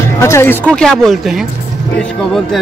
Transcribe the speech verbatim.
अच्छा, इसको क्या बोलते हैं? इसको बोलते हैं